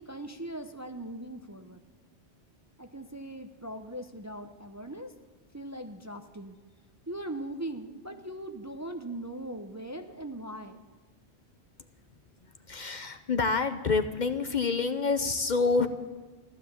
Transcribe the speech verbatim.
conscious while moving forward. I can say progress without awareness feel like drafting. You are moving, but you don't know where and why. That drifting feeling is so